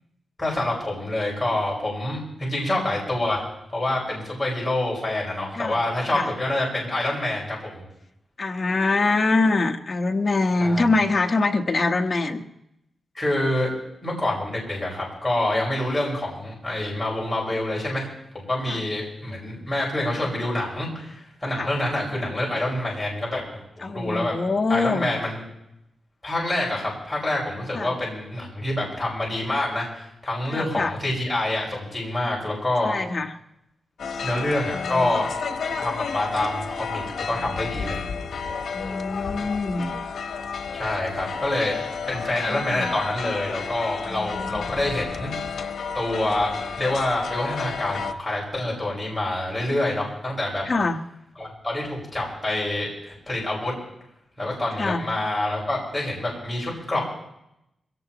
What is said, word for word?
ถ้าสำหรับผมเลยก็ผมจริงๆชอบหลายตัวเพราะว่าเป็นซูเปอร์ฮีโร่แฟนนะเนาะแต่ค่ะว่าถ้าชอบสุดก็ค่ะน่าจะเป็นไอรอนแมนครับผมอ่าไอรอนแมนทำไมอ่าคะทำไมถึงเป็นไอรอนแมนคือเมื่อก่อนผมเด็กๆอะครับก็ยังไม่รู้เรื่องของไอ้มาวงมาเวลเลยใช่ไหมผมก็มีค่ะเหมือนแม่เพื่อนเขาชวนไปดูหนังแล้วหนังเรื่องนั้นค่ะอะคือหนังเรื่องไอรอนแมนก็แบบผมโอ้โดูแล้วแบบหไอรอนแมนมันภาคแรกอะครับภาคแรกผมรู้สึกว่าเป็นค่ะหนังที่แบบทำมาดีมากนะทั้งเรื่องของ ค่ะค่ะ ซี จี ไอ ออะสมจริงมากแล้วก็ ใช่ค่ะเนื้อเรื่องอ่ะก็ทำออกมาตามคอมิกแล้วก็ทำได้ดีเลยอืมใช่ครับก็เลยเป็นแฟนไอรอนแมนในตอนนั้นเลยแล้วก็เราเราก็ได้เห็นตัวเรียกว่าวิวัฒนาการของคาแรคเตอร์ตัวนี้มาเรื่อยๆเนาะตั้งแต่แบบค่ะตอนตอนที่ถูกจับไปผลิตอาวุธแล้วก็ตอนนี้ออกมาค่ะแล้วก็ได้เห็นแบบมีชุดเกราะ